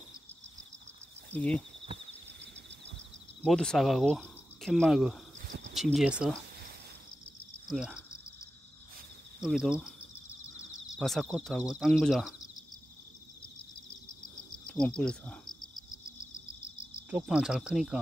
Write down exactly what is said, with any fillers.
이게 모두 싸가고 캔마그 침지해서 여기도 바사코트하고 땅부자 조금 뿌려서 쪽파는 잘 크니까